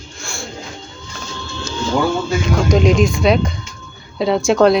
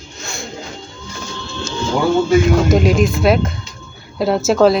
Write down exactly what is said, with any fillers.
কত ladies bag, এটা হচ্ছে কলেজ